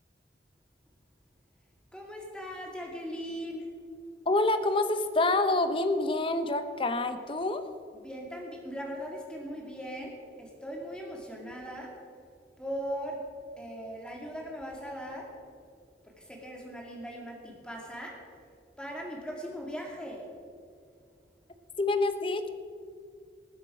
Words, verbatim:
¿Cómo estás, Jacqueline? Hola, ¿cómo has estado? Bien, bien, yo acá. ¿Y tú? Bien, también. La verdad es que muy bien. Estoy muy emocionada por eh, la ayuda que me vas a dar, porque sé que eres una linda y una tipaza, para mi próximo viaje. Sí me habías dicho.